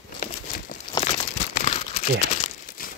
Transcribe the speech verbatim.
Yeah.